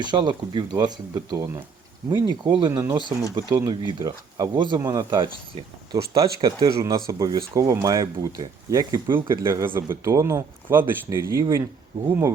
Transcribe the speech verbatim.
Мішала кубів двадцять бетону. Ми ніколи не носимо бетон у відрах, а возимо на тачці. Тож тачка теж у нас обов'язково має бути, як і пилка для газобетону, кладочний рівень, гумовий